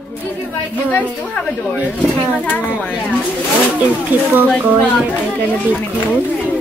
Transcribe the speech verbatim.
You guys do have a door. Everyone has one. Is people going are gonna be cold?